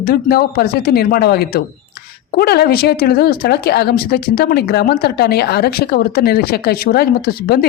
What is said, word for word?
ಉದ್ವಿಗ್ನ ಪರಿಸ್ಥಿತಿ ನಿರ್ಮಾಣವಾಗಿತ್ತು. ಕೂಡಲೇ ವಿಷಯ ತಿಳಿದು ಸ್ಥಳಕ್ಕೆ ಆಗಮಿಸಿದ ಚಿಂತಾಮಣಿ ಗ್ರಾಮಾಂತರ ಠಾಣೆಯ ಆರಕ್ಷಕ ವೃತ್ತ ನಿರೀಕ್ಷಕ ಶಿವರಾಜ್ ಮತ್ತು ಸಿಬ್ಬಂದಿ